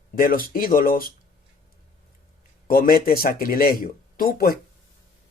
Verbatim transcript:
de los ídolos comete sacrilegio. Tú pues